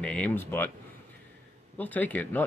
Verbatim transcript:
names, but we'll take it. Not